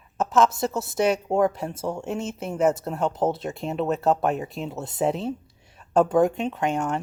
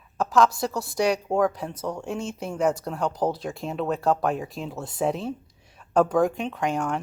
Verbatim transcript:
a popsicle stick or a pencil, anything that's going to help hold your candle wick up while your candle is setting, a broken crayon,